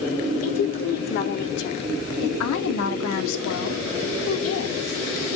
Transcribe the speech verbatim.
Level nature. If I am not a ground squirrel, who is?